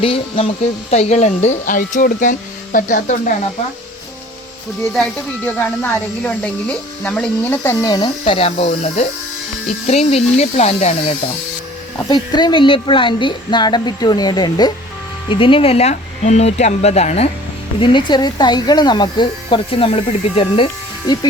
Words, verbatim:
നമുക്ക് തൈകളുണ്ട്, അയച്ചു കൊടുക്കാൻ പറ്റാത്തതുകൊണ്ടാണ്. അപ്പം പുതിയതായിട്ട് വീഡിയോ കാണുന്ന ആരെങ്കിലും ഉണ്ടെങ്കിൽ നമ്മൾ ഇങ്ങനെ തന്നെയാണ് തരാൻ പോകുന്നത്. ഇത്രയും വലിയ പ്ലാന്റ് ആണ് കേട്ടോ. അപ്പോൾ ഇത്രയും വലിയ പ്ലാന്റ് നാടൻ പിറ്റൂണിയുടെ ഉണ്ട്. ഇതിന് വില മുന്നൂറ്റമ്പതാണ്. ഇതിൻ്റെ ചെറിയ തൈകൾ നമുക്ക് കുറച്ച് നമ്മൾ പിടിപ്പിച്ചിട്ടുണ്ട്. ഈ